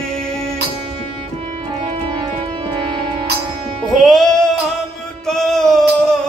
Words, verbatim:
हो